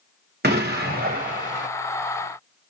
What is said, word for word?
(no speech)